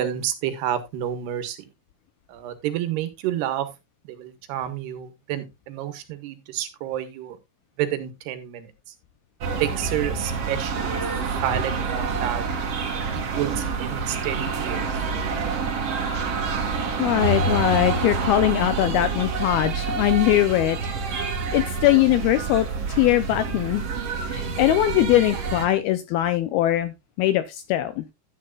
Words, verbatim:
films, they have no mercy. Uh, they will make you laugh, they will charm you, then emotionally destroy you within ten minutes. Pixar specials, silent mortality equals steady chaos. Right, right. You're calling out on that one, Podge. I knew it. It's the universal tear button. Anyone who didn't cry is lying or made of stone.